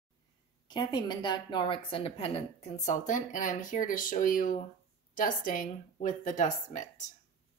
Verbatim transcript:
Kathy Mindock, Norwick's independent consultant, and I'm here to show you dusting with the dust mitt.